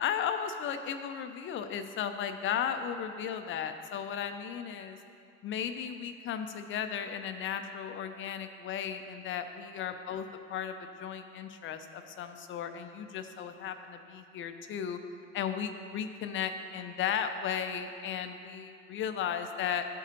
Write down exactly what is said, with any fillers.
I almost feel like it will reveal itself, like, God will reveal that. So what I mean is, maybe we come together in a natural, organic way in that we are both a part of a joint interest of some sort, and you just so happen to be here too, and we reconnect in that way, and we realize that